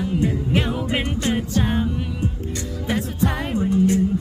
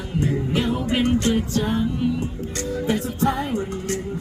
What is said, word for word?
เหงาเป็นประจำแต่สุดท้ายวันหนึ่ง